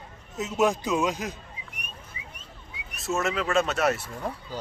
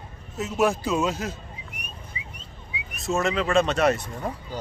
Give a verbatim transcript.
एक बात तो वैसे सोने में बड़ा मजा है इसमें ना।